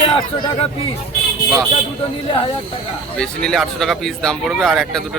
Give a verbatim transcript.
আটশো টাকা পিস, দুটো নিলে হাজার টাকা, বেশি নিলে আটশো টাকা পিস দাম পড়বে, আর একটা দুটো